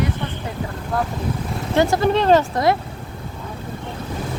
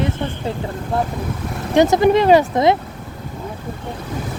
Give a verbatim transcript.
स्वस्त आहे बापरे. त्यांचं पण वेगळं असतं.